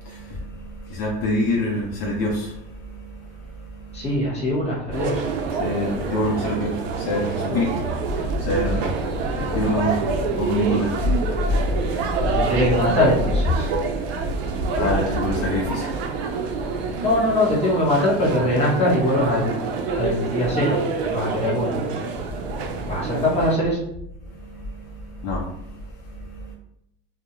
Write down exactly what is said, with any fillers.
Quizás pedir ser Dios. Sí, así de una, ser Dios. Ser Dios, ser Dios, ser Jesucristo, ser uno conmigo. Hay que matar entonces. Para después del sacrificio. No, no, no, te tengo que matar para que renazcas y vuelvas a repetir a cero. Para que bueno. ¿Vas a ser capaz de hacer eso? No.